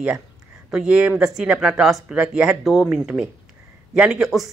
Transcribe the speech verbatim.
किया। तो ये मुदस्सिर ने अपना टास्क पूरा किया है दो मिनट में, यानी कि उस